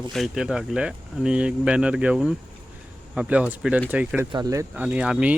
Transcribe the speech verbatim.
काही ते लागले आणि एक बॅनर घेऊन आपल्या हॉस्पिटलच्या इकडे चाललेत आणि आम्ही